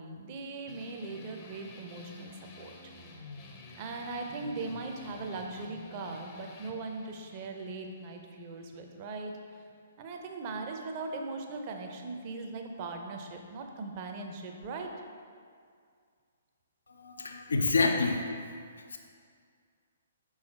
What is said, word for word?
they may later crave emotional support. And I think they might have a luxury car, but no one to share late night fears with, right? And I think marriage without emotional connection feels like a partnership, not companionship, right? Exactly.